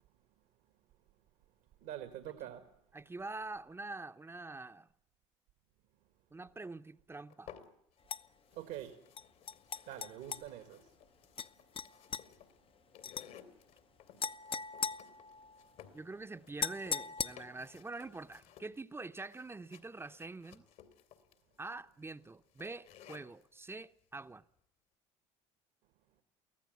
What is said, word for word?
Dale, te Aquí, toca. aquí va una, una, una preguntita trampa. Ok, dale, me gustan esas. Yo creo que se pierde la, la gracia. Bueno, no importa. ¿Qué tipo de chakra necesita el Rasengan? A, viento. B, fuego. C, agua.